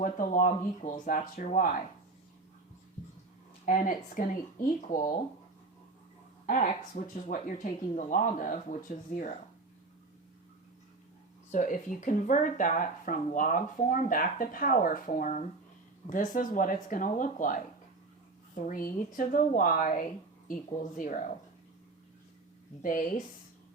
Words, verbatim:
what the log equals. That's your y. And it's going to equal x, which is what you're taking the log of, which is zero. So if you convert that from log form back to power form, this is what it's going to look like. three to the y equals zero. Base